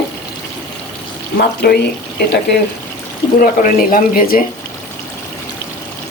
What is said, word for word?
মাত্রই এটাকে গুঁড়া করে নিলাম ভেজে।